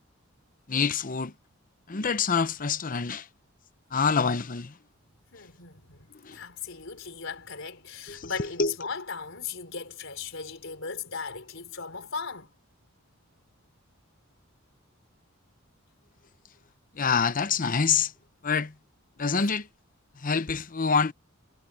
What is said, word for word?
Made food, hundreds of restaurants, all available. Absolutely, you are correct. But in small towns, you get fresh vegetables directly from a farm. Yeah, that's nice. But doesn't it help if you want